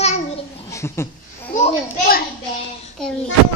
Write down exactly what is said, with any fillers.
Bu, beni be.